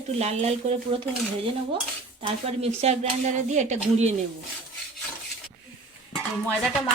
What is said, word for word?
একটু লাল লাল করে প্রথমে ভেজে নেব, তারপর মিক্সার গ্রাইন্ডারে দিয়ে এটা গুঁড়িয়ে নেব। ময়দাটা